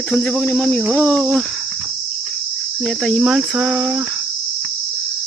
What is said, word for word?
थुन्जे बोक्ने मम्मी हो। यहाँ त हिमाल छ।